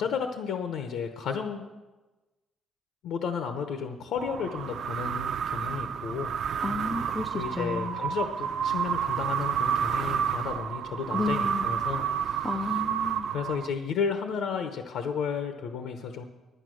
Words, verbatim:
각자들 같은 경우는 이제 가정보다는 아무래도 좀 커리어를 좀 더 보는 경향이 있고 아 그럴 수 이제 있죠. 경제적 부 측면을 담당하는 그런 경향이 강하다 보니 저도 네. 남자인 입장에서 아. 그래서 이제 일을 하느라 이제 가족을 돌봄에 있어서 좀